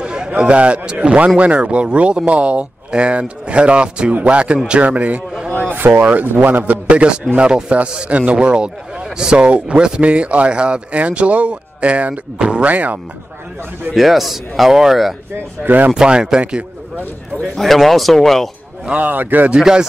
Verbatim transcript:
that one winner will rule them all and head off to Wacken, Germany for one of the biggest metal fests in the world. So with me I have Angelo and Graham. Yes, how are you? Graham, fine, thank you. I am also well. Ah, good. You guys